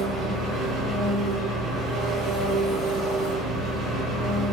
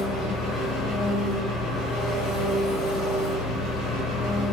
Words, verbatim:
(no speech)